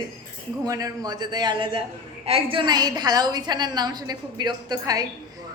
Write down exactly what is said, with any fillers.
ঘুমানোর মজাটাই আলাদা। একজন এই ঢালাও বিছানার নাম শুনে খুব বিরক্ত খায়।